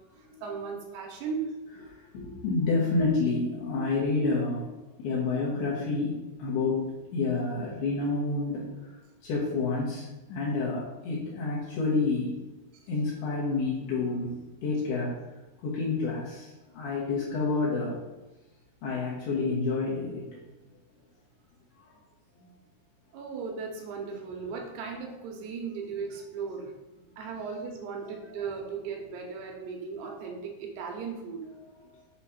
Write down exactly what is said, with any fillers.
someone's passion? Definitely. I read uh, a biography about a renowned chef once, and uh, it actually inspired me to take a cooking class. I discovered uh, I actually enjoyed it. Oh, that's wonderful. What kind of cuisine did you explore? I have always wanted uh, to get better at making authentic Italian food.